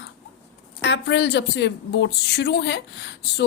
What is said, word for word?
अप्रैल जब से बोर्ड्स शुरू हैं, सो